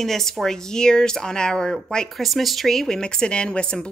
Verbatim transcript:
this for years on our white Christmas tree. We mix it in with some